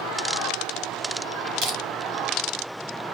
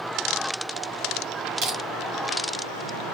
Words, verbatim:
(no speech)